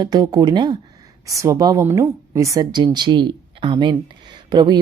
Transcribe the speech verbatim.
తో కూడిన స్వభావమును విసర్జించి. ఆమెన్. ప్రభు